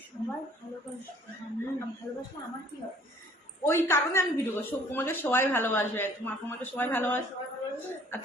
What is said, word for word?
সবাই ভালোবাসে, ভালোবাসলে আমার কি হবে? ওই কারণে আমি ভিডিও করছি, তোমাকে সবাই ভালোবাসবে, তোমাকে সবাই ভালোবাসে।